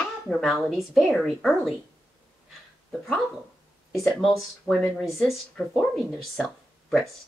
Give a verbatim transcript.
abnormalities very early. The problem is that most women resist performing their self-breast